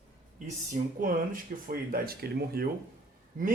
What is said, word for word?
e cinco anos, que foi a idade que ele morreu,